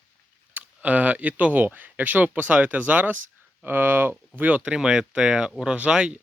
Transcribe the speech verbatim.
Е, і того, якщо ви посадите зараз, е, ви отримаєте урожай